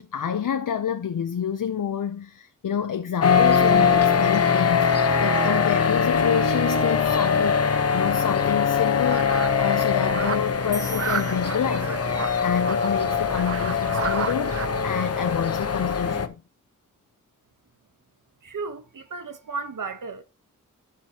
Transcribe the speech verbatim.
I have developed is using more, you know, examples when I explain things, like comparing situations to something, you know, something simple, uh, so that the person can visualize it, and it makes the communication smoother and avoids the confusion. True, people respond better